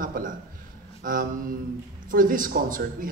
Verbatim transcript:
Pala, um, for this concert, we